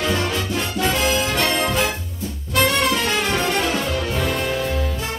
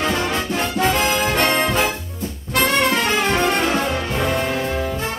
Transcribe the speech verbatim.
(no speech)